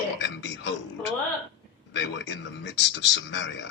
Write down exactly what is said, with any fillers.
And behold, what? They were in the midst of Samaria.